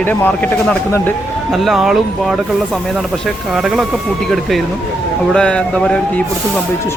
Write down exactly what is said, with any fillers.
ഇവിടെ മാർക്കറ്റൊക്കെ നടക്കുന്നുണ്ട്. നല്ല ആളും പാടൊക്കെ ഉള്ള സമയത്താണ്. പക്ഷേ കടകളൊക്കെ പൂട്ടിക്കെടുക്കുകയായിരുന്നു. അവിടെ എന്താ പറയുക, തീപിടുത്തം സംഭവിച്ചു.